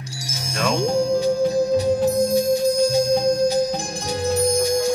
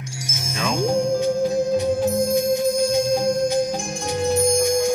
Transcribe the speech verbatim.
There we go.